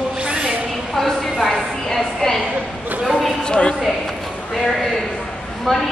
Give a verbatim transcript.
Tournament hosted by C S N will be closing. There is money.